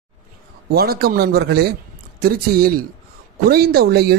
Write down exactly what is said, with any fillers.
வணக்கம் நண்பர்களே. திருச்சியில் குறைந்த விலையில்